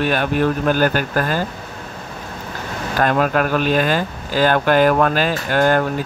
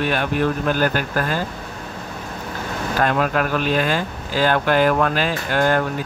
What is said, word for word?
ये आप यूज में ले सकते हैं। टाइमर कार्ड को लिए है, ये आपका ए वन है।